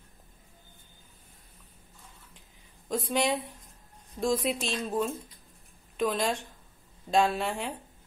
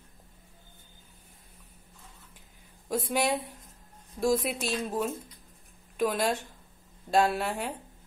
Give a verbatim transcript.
उसमें दो से तीन बूंद टोनर डालना है